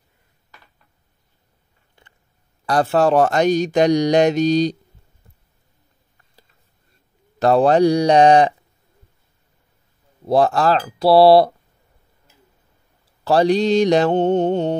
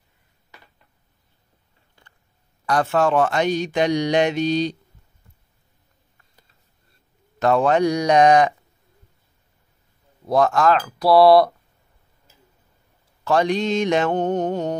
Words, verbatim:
أفرأيت الذي تولى وأعطى قليلا